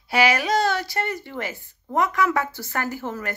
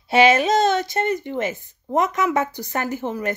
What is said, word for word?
Hello Cherries viewers, welcome back to Sandy Home Recipe.